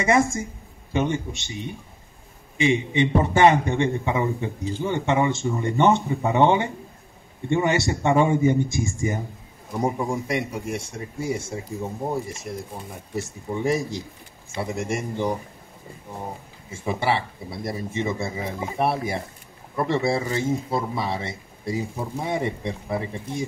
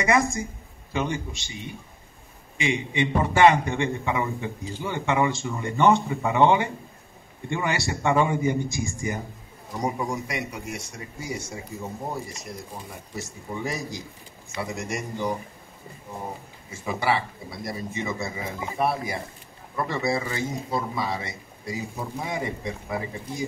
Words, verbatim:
Ragazzi, te lo dico sì, e è importante avere le parole per dirlo, le parole sono le nostre parole e devono essere parole di amicizia. Sono molto contento di essere qui, essere qui con voi, e siete con questi colleghi, state vedendo questo, questo track che mandiamo in giro per l'Italia proprio per informare, per informare e per fare capire